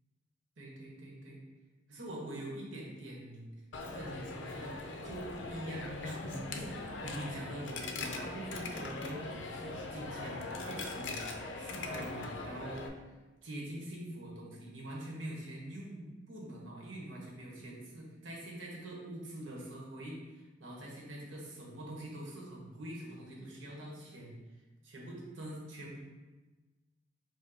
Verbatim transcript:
对对对对，可是我我有一点点不能接受那种口不一样的感受，我经常会觉得那个国民金钱会使得是很能够接近幸福的东西，你完全没有钱又不能哦，因为你完全没有钱，是在现在这个物质的社会，然后在现在这个什么东西都是很贵，什么东西都需要到钱，全部真全